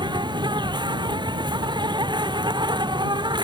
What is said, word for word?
(no speech)